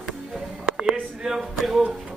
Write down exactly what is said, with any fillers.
Esse pegou